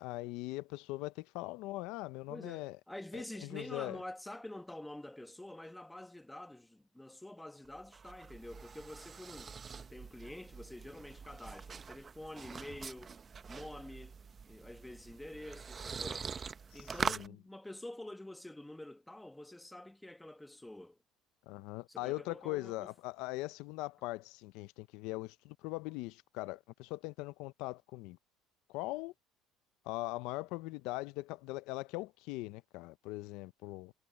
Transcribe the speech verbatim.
Aí a pessoa vai ter que falar o nome. Ah, meu nome é. é. Às vezes é nem no, no WhatsApp não está o nome da pessoa, mas na base de dados, na sua base de dados está, entendeu? Porque você, quando tem um cliente, você geralmente cadastra telefone, e-mail, nome, às vezes endereço. Então, uma pessoa falou de você do número tal, você sabe que é aquela pessoa. Uhum. Aí outra coisa, uma... aí a segunda parte, sim, que a gente tem que ver é o estudo probabilístico. Cara, uma pessoa está entrando em contato comigo. Qual a, a maior probabilidade dela, ela quer o quê, né, cara? Por exemplo,